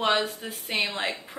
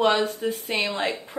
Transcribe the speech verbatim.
was the same like